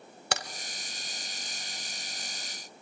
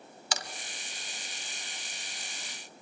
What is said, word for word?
(no speech)